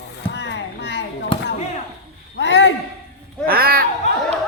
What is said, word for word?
Mày mày chỗ nào? Mày. À.